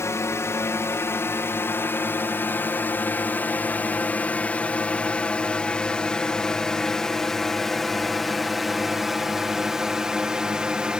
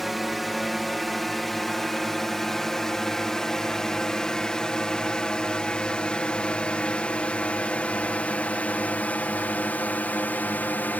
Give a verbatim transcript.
(no speech)